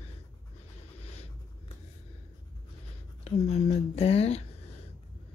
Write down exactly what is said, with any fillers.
Tomamos there.